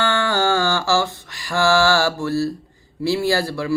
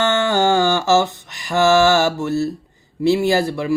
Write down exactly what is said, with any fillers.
আসহাবুল মিম ইয়া জবর